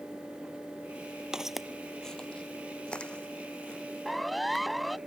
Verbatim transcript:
(no speech)